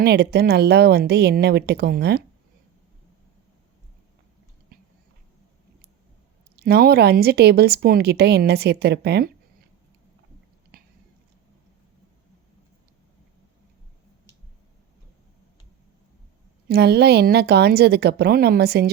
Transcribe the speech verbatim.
எடுத்து நல்லா வந்து எண்ணெய் விட்டுக்கோங்க. நான் ஒரு அஞ்சு டேபிள் ஸ்பூன் கிட்ட எண்ணெய் சேர்த்துருப்பேன். நல்லா எண்ணெய் காஞ்சதுக்கப்புறம் நம்ம செஞ்சு